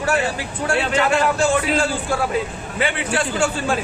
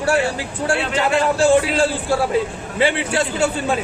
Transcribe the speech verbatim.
మీకు చూడండి చాలా ఓటీటీలో చూసుకోరా భయ్ మేము ఇట్ చేసుకుంటాం సినిమాని